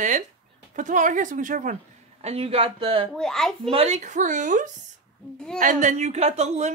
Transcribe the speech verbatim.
Put them over here so we can show everyone. And you got the Wait, I think Muddy Cruise. Yeah. And then you got the limit.